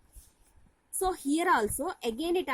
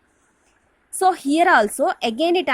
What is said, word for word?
So here also again it